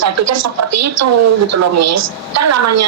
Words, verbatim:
Saya pikir seperti itu gitu loh, Miss. Kan namanya